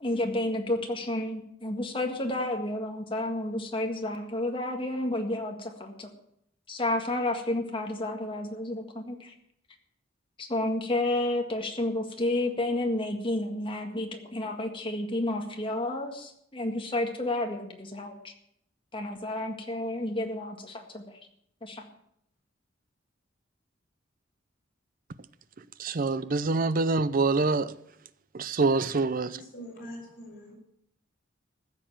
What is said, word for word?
اینکه بین دوتاشون رو ساید رو در بیارم مثلا رو ساید زهرا رو در بیارم با یه آدز خطا صرفا رفتیم فرد زهرا رو از بازی بکنیم، چون که داشتی میگفتی بین نگین و نوید و این آقای کیدی مافیاست، امروز ساید تو در بیار دیگه زهرا جون. به نظرم که یه دونه آدز خطا داری. بفهم. چال بذار من بدم بالا سوال صحبت